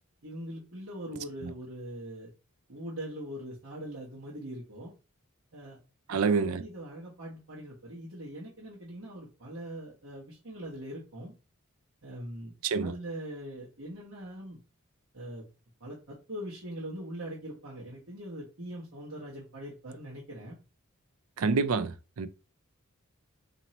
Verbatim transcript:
இவங்களுக்குள்ள ஒரு ஒரு ஒரு ஊடல், ஒரு சாடல் அது மாதிரி இருக்கும். அ அவரு அழகுங்க. வந்து இத அழகா பாட்டு பாடியிருப்பாரு. இதுல எனக்கு என்னன்னு கேட்டீங்கன்னா, ஒரு பல அ விஷயங்கள் அதுல இருக்கும். அம் நிச்சயமா. அதுல என்னன்னா, அ பல தத்துவ விஷயங்கள வந்து உள்ள அடக்கியிருப்பாங்க. எனக்கு தெரிஞ்சு அது டி.எம். சௌந்தரராஜன் பாடியிருப்பாருன்னு நெனைக்கிறேன். கண்டிப்பாங்க. ம்.